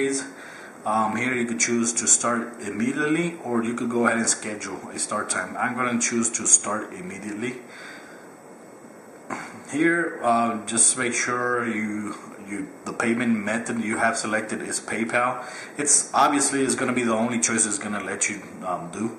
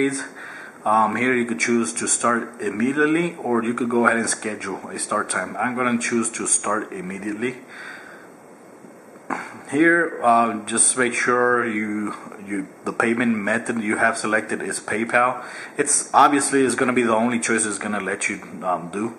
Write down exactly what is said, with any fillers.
Um, here you could choose to start immediately, or you could go ahead and schedule a start time. I'm going to choose to start immediately. Here, uh, just make sure you you the payment method you have selected is PayPal. It's obviously it's going to be the only choice it's going to let you um, do.